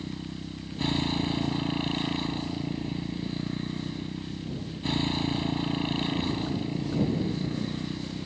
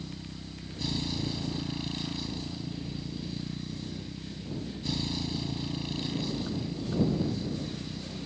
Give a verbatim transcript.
(no speech)